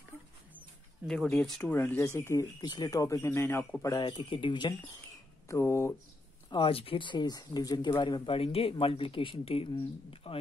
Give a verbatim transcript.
देखो dear student, जैसे कि पिछले टॉपिक में मैंने आपको पढ़ाया था कि डिवीजन, तो आज फिर से इस डिवीजन के बारे में पढ़ेंगे। मल्टीप्लिकेशन